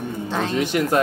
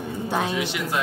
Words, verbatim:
我觉得现在